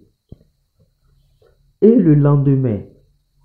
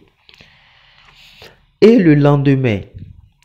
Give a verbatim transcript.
Et le lendemain,